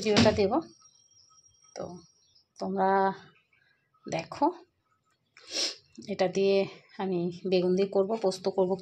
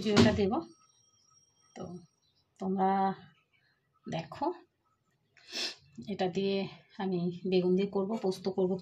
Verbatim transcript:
ভিডিওটা দেব, তো তোমরা দেখো। এটা দিয়ে আমি বেগুন দিয়ে করবো, পোস্ত করবো